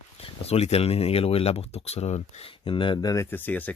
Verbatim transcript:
Jag står lite i en yellow i labbot också då. En, den heter C sex